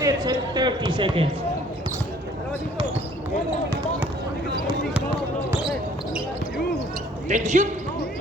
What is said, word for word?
minutes and thirty seconds. Then shoot.